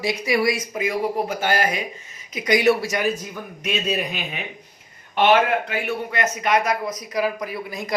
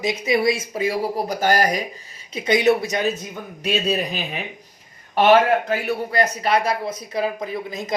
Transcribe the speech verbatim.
देखते हुए इस प्रयोगों को बताया है कि कई लोग बेचारे जीवन दे दे रहे हैं और कई लोगों को यह शिकायत है कि वशीकरण प्रयोग नहीं कर